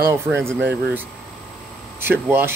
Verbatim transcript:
Hello friends and neighbors, Chip Washington.